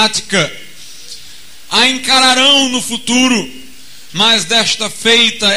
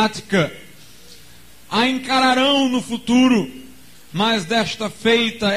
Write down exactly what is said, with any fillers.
a encararão no futuro, mas desta feita